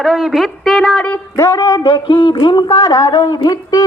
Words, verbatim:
ভিত্তি নারী ধরে দেখি ভীমকার ভিত্তি